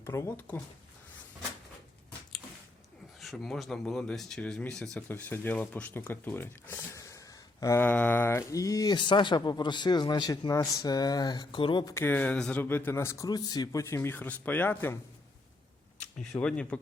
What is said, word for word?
проводку, щоб можна було десь через місяць це все діло поштукатурити. А, і Саша попросив, значить, нас коробки зробити на скрутці і потім їх розпаяти. І сьогодні